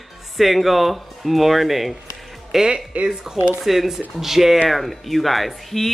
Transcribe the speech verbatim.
single morning. It is Colson's jam, you guys. He